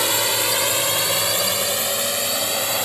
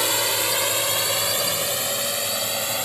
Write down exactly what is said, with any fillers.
(no speech)